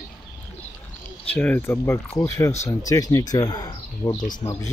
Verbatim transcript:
Чай, табак, кофе, сантехника, водоснабжение.